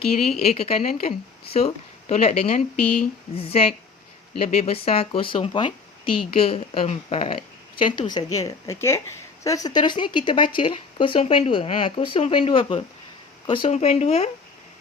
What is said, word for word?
kiri, A ke kanan kan. So, tolak dengan P Z lebih besar kosong perpuluhan tiga empat. Macam tu saja. Okey. So, seterusnya kita baca lah. kosong perpuluhan dua. Ha, kosong perpuluhan dua apa? kosong perpuluhan dua